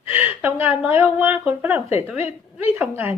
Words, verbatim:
ทำงานน้อยมากๆคนฝรั่งเศสจะไม่ไม่ทำงาน